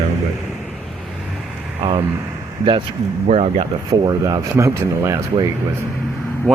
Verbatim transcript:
But um, that's where I got the four that I've smoked in the last week was